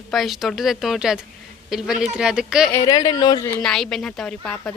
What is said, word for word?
ಎಷ್ಟು ದೊಡ್ಡದೈತೆ ನೋಡ್ರಿ ಅದು ಇಲ್ಲಿ ಬಂದಿದ್ರಿ ಅದಕ್ಕೆ ಎರಡು ನೋಡ್ರಿ ನಾಯಿ ಬೆನ್ನ ಹತ್ತವ್ರಿ ಪಾಪ